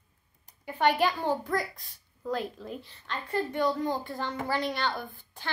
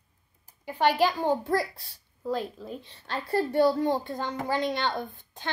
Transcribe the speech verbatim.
if I get more bricks lately, I could build more because I'm running out of time.